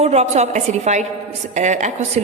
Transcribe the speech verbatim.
four drops of acidified uh, alkoxyl